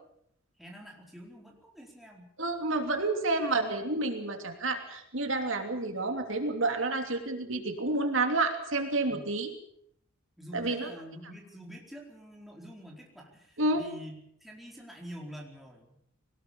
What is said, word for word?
Hè năm nào cũng chiếu nhưng vẫn có người xem. Ừ, mà vẫn xem, mà đến mình mà chẳng hạn như đang làm cái gì đó mà thấy một đoạn nó đang chiếu trên tivi thì cũng muốn nán lại xem thêm một tí, tại Dù vì biết nó là cái dù cảm. biết dù biết trước nội dung và kết quả, Ừ. vì xem đi xem lại nhiều lần rồi.